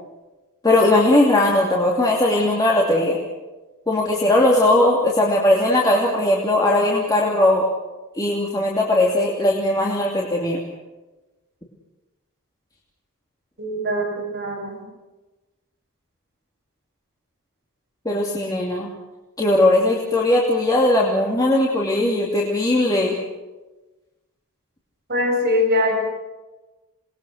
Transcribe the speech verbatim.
Pero imágenes random, tampoco es que me vaya a salir el número de la lotería. Como que cierro los ojos, o sea, me aparece en la cabeza, por ejemplo, ahora viene un carro rojo y justamente aparece la misma imagen al frente mío. No, no. Pero sí, nena, qué horror esa historia tuya de la monja del colegio, terrible. Pues sí, ya